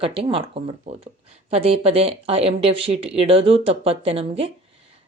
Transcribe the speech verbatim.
Cutting ಮಾಡ್ಕೊಂಬಿಡ್ಬೋದು. ಪದೇ ಪದೇ ಆ ಎಮ್ ಡಿ ಎಫ್ ಶೀಟ್ ಇಡೋದು ತಪ್ಪತ್ತೆ ನಮಗೆ.